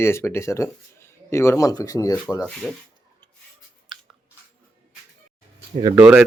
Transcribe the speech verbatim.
చేసి పెట్టేశారు. ఇవి కూడా మనం ఫిక్సింగ్ చేసుకోవాలి అసలు. ఇక డోర్ అయితే